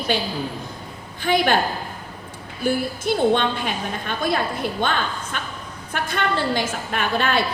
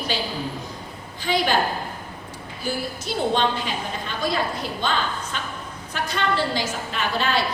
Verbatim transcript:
เป็นให้แบบหรือที่หนูวางแผนมานะคะก็อยากจะเห็นว่าสักสักข้ามหนึ่งในสัปดาห์ก็ได้